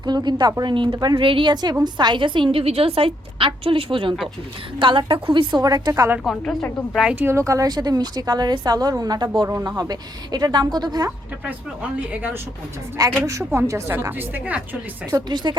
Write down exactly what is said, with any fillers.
গুলো কিন্তু আপনারা নিয়ে নিতে পারেন, রেডি আছে এবং সাইজ আছে ইন্ডিভিজুয়াল সাইজ আটচল্লিশ পর্যন্ত। কালারটা খুবই সোভার একটা কালার কন্ট্রাস্ট, একদম ব্রাইট ইয়েলো কালারের সাথে মিষ্টি কালারের সালোয়ার, ওনাটা বড় ওনা হবে। এটার দাম কত ভাইয়া? এটা প্রাইস পড়বে অনলি এগারোশো পঞ্চাশ এগারোশো পঞ্চাশ টাকা, ছত্রিশ থেকে